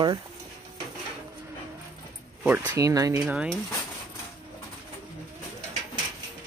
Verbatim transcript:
fourteen ninety-nine.